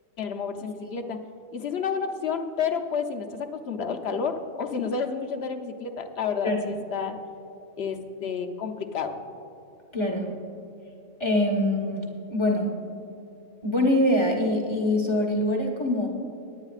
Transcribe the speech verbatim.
querer moverse en bicicleta. Y sí es una buena opción, pero pues si no estás acostumbrado al calor o si no sabes mucho andar en bicicleta, la verdad claro. sí está este, complicado. Claro. Eh, bueno, buena idea. Y, y sobre lugares como